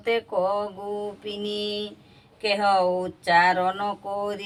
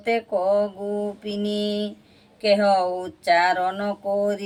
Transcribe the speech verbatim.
তে ক গোপিনী কেহ উচ্চারণ করি